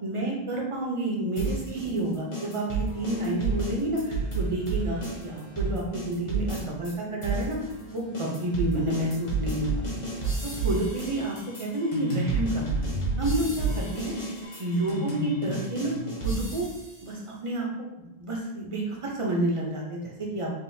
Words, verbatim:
मैं कर पाऊँगी, मेरे से ही होगा। जब आप ये तीन लाइनें बोलेंगी ना, तो देखिएगा कि आपको जो आपकी ज़िंदगी में असफलता का डर है ना, वो कभी भी मैंने महसूस नहीं होगा। तो खुद पे भी आपको कहते हैं ना कि रहम करना। हम लोग क्या करते हैं, लोगों के डर से ना खुद को बस अपने आप को बस बेकार समझने लग जाते हैं। जैसे कि आप